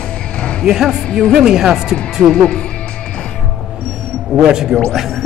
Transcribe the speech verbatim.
You have, you really have to, to look where to go.